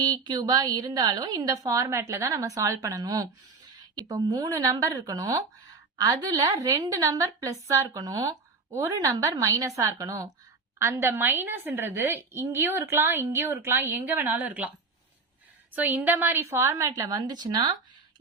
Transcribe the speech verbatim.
Cuba இருந்தாலும் இந்த ஃபார்மேட்ல தான் நம்ம சால்வ் பண்ணணும். இப்போ மூணு நம்பர் இருக்கணும், அதுல ரெண்டு நம்பர் பிளஸ்ஸா இருக்கணும், ஒரு நம்பர் மைனஸா இருக்கணும். அந்த மைனஸ்ன்றது இங்கேயும் இருக்கலாம், இங்கேயும் இருக்கலாம், எங்க வேணாலும் இருக்கலாம். ஸோ இந்த மாதிரி ஃபார்மேட்ல வந்துச்சுன்னா